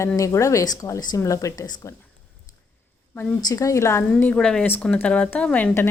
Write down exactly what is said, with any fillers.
అన్నీ కూడా వేసుకోవాలి సిమ్లో పెట్టేసుకొని మంచిగా ఇలా అన్నీ కూడా వేసుకున్న తర్వాత వెంటనే